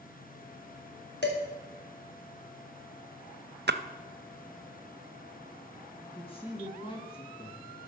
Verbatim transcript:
Could see the parts of them.